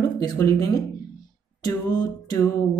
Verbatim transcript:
तो इसको लिख देंगे टू टू